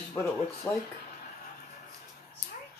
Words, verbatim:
This is what it looks like.